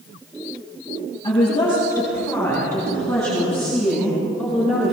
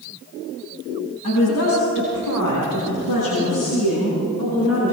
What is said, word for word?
I was thus deprived of the pleasure of seeing, although not